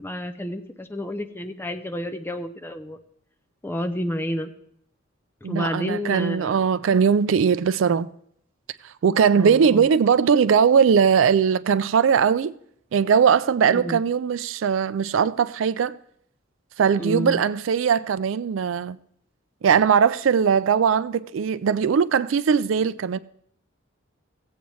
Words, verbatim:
ما كلمتك عشان اقول لك يعني تعالي غيري جو كده و- واقعدي معانا. لا انا وبعدين كان آه، اه كان يوم تقيل بصراحة. وكان بيني اه وبينك برضو الجو اللي كان حر قوي. يعني الجو اصلا بقاله كام أمم، يوم مش مش الطف حاجة. فالجيوب أمم. الانفية كمان. يعني انا معرفش الجو عندك ايه، ده بيقولوا كان في زلزال كمان.